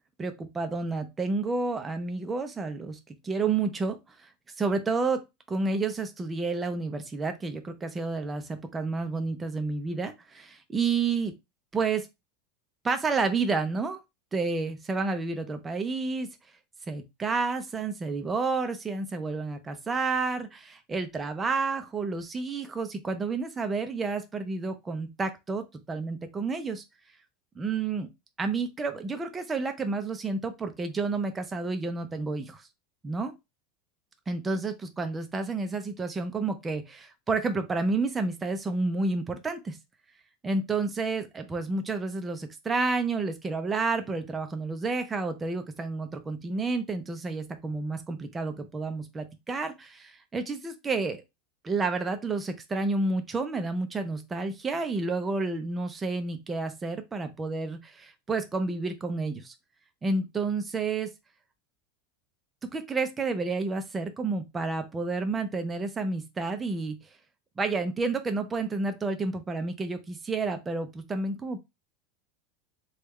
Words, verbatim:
preocupadona. Tengo amigos a los que quiero mucho, sobre todo con ellos estudié en la universidad, que yo creo que ha sido de las épocas más bonitas de mi vida. Y, pues, pasa la vida, ¿no? Te se van a vivir a otro país, se casan, se divorcian, se vuelven a casar, el trabajo, los hijos, y cuando vienes a ver, ya has perdido contacto totalmente con ellos. Mm, a mí creo yo creo que soy la que más lo siento porque yo no me he casado y yo no tengo hijos, ¿no? Entonces, pues, cuando estás en esa situación como que, por ejemplo, para mí mis amistades son muy importantes. Entonces, eh, pues, muchas veces los extraño, les quiero hablar, pero el trabajo no los deja, o te digo que están en otro continente, entonces ahí está como más complicado que podamos platicar. El chiste es que, la verdad, los extraño mucho, me da mucha nostalgia y luego l no sé ni qué hacer para poder, pues, convivir con ellos. Entonces, ¿tú qué crees que debería yo hacer como para poder mantener esa amistad? Y vaya, entiendo que no pueden tener todo el tiempo para mí que yo quisiera, pero, pues, también como